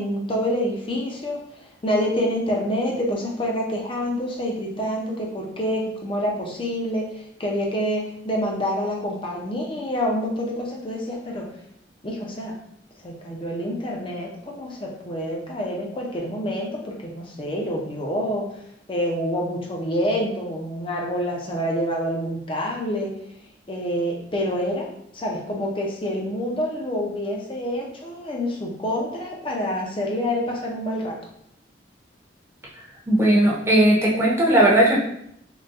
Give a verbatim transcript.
en todo el edificio, nadie tiene internet, entonces fueron quejándose y gritando que por qué, cómo era posible, que había que demandar a la compañía, un montón de cosas. Tú decías, pero, hijo, o sea, se cayó el internet como se puede caer en cualquier momento, porque, no sé, llovió, eh, hubo mucho viento, un árbol se habrá llevado algún cable, eh, pero era, ¿sabes? Como que si el mundo lo hubiese hecho en su contra para hacerle a él pasar un mal rato. Bueno, eh, te cuento, la verdad yo